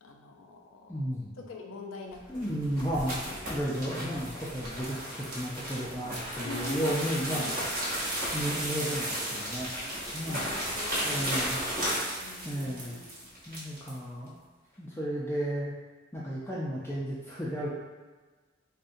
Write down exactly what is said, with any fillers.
あの、うん、特に問題なく、うん、まあいろいろねちょっと自律的なところがあるというように、まあ、見えるんですよね。まあえーえー、なんかそれでなんかいかにも現実的である